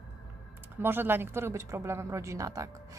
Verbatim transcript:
Może dla niektórych być problemem rodzina, tak.